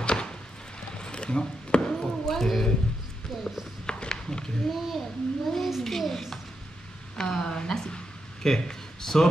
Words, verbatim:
No? Okay. Okay. What is this? Uh, nasi. Okay. So